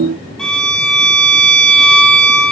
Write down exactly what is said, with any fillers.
(no speech)